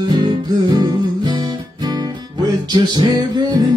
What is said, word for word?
Blues with just heaven and